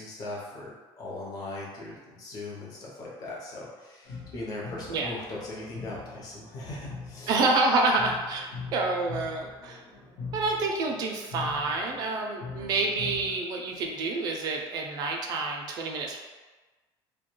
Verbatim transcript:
and stuff or all online through Zoom and stuff like that. So to be there in person, Yeah. oh, don't say anything now, Tyson. Oh, well. But I think you'll do fine. Um, maybe what you could do is at, at nighttime, twenty minutes